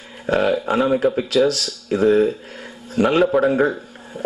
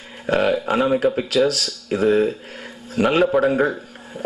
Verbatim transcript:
Anamika pictures இது நல்ல படங்கள்